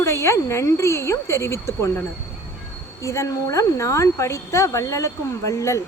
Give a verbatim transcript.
நன்றியையும் தெரிவித்து கொண்டனர். இதன் மூலம் நான் படித்த வள்ளலுக்கும் வள்ளல்